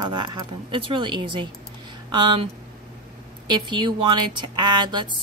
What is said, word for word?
how that happened. It's really easy. Um, if you wanted to add, let's